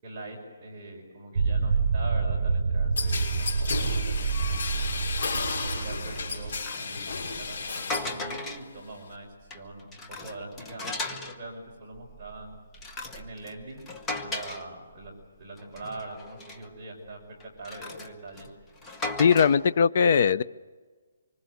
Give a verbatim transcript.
que Light eh, como que ya no estaba, ¿verdad? Al enterarse de eso, ella perdió y toma una decisión un poco drástica. Creo que solo mostraban en el ending de la, de la, de la temporada, como que ya está percatar de ese detalle. Sí, realmente creo que